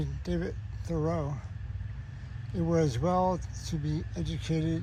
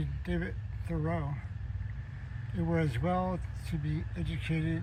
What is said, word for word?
David Thoreau. It were as well to be educated